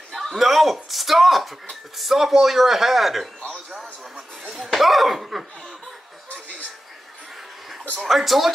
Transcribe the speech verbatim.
No! Stop! Stop while you're ahead! Oh! I told